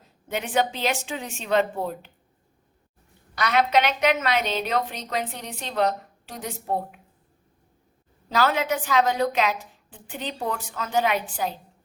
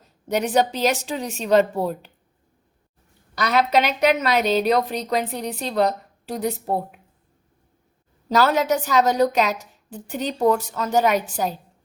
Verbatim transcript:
there is a P S to receiver port. I have connected my radio frequency receiver to this port. Now let us have a look at the three ports on the right side.